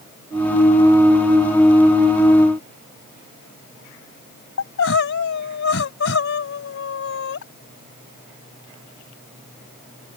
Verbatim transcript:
(no speech)